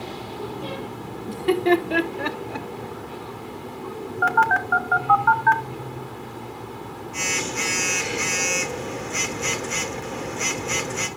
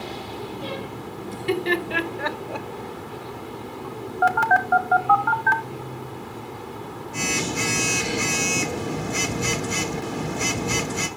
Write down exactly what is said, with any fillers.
(no speech)